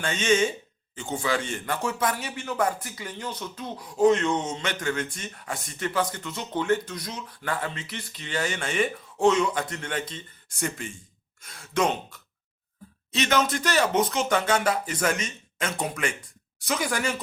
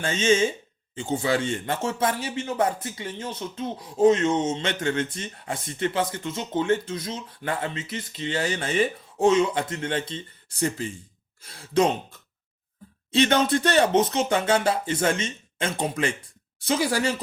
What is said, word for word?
na ye eko varier na ko épargner bino ba article nyon surtout oyo maître Reti a cité parce que toujours coller toujours na amicus curiae na ye oyo atindelaki C P I. Donc identité ya Bosco Ntaganda ezali incomplète. Ce que ezali